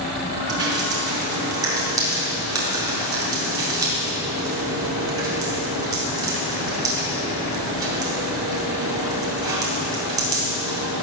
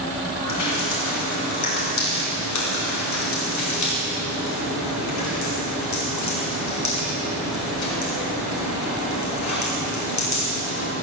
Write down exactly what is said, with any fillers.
(no speech)